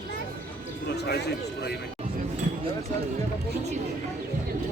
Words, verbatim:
Burası Ayşe'ymiş, burayı yemek.